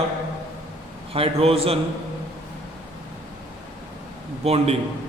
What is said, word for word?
Hydrogen bonding.